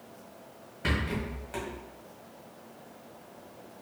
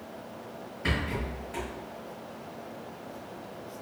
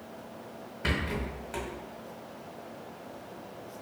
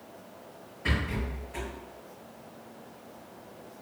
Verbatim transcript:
(no speech)